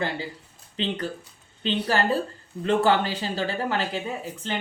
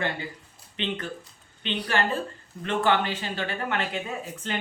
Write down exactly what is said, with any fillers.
అండి pink pink and blue combination తోటి అయితే మనకైతే ఎక్సలెంట్